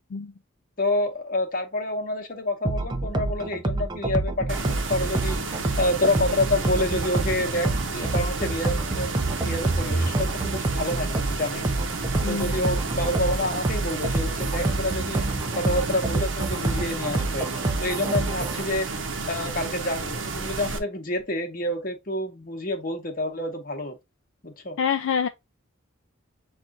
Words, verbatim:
তো আ তারপরে ওনাদের সাথে কথা বললাম। তো ওনারা বলল যে, "এইজন্য আপনি রিহ্যাবে পাঠাচ্ছি। পরে যদি আ তোরা কথা-টথা বলে যদি ওকে দেখ, কারণ হচ্ছে রিহ্যাব রিহ্যাবের পরিবেশটাও কিন্তু খুব ভালো না এখানে জানিস। তো যদি ও কাউকে বলে আমাকেই বলল যে, ওকে দেখ তোরা যদি কথাবার্তা বলে ওকে বুঝিয়ে নিয়ে আসতে হবে।" তো এইজন্য আমি ভাবছি যে আ কালকে যাব। তুমি যদি আমার সাথে একটু যেতে, গিয়ে ওকে একটু বুঝিয়ে বলতে তাহলে হয়তো ভালো হতো। বুঝছো? হ্যাঁ, হ্যাঁ, হ্যাঁ।